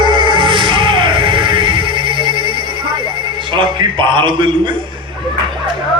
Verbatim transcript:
साला की पहाड़ दे लुए